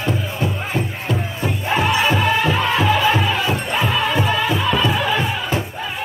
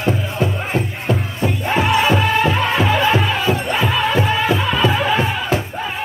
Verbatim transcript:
(no speech)